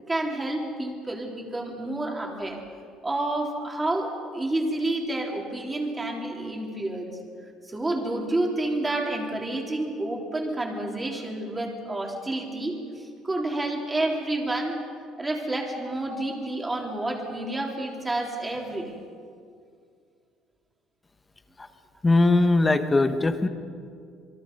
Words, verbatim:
can help people become more aware of how easily their opinion can be influenced. So, don't you think that encouraging open conversation with hostility could help everyone reflect more deeply on what media feeds us every day? Hmm, like uh, definitely.